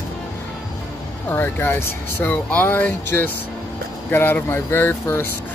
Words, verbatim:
All right, guys, so I just got out of my very first